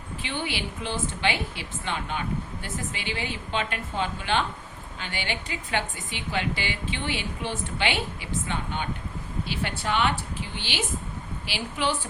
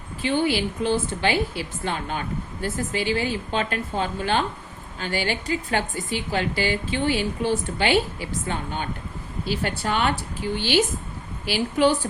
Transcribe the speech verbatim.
Q enclosed by epsilon naught. This is very very important formula. And the electric flux is equal to Q enclosed by epsilon naught. If a charge Q is enclosed